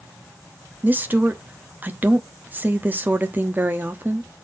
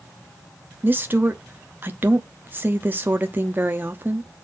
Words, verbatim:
Miss Stewart, I don't say this sort of thing very often,